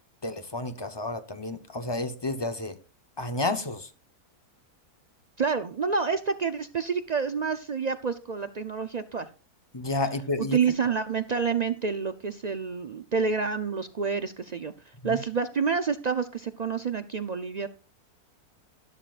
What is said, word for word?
telefónicas ahora también, o sea, es desde hace añazos. Claro, no, no, esta que específica es más eh, ya pues con la tecnología actual. Ya, y, pero- y ese- Utilizan lamentablemente lo que es el Telegram, los Q Rs, qué sé yo. Las, las primeras estafas que se conocen aquí en Bolivia